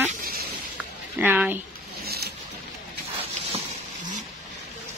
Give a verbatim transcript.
Rồi.